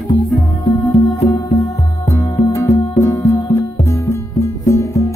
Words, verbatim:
(no speech)